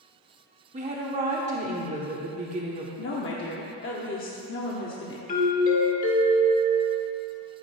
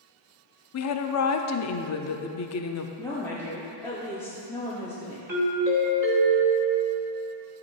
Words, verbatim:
We had arrived in England at the beginning of... No, my dear. At least, no one has been...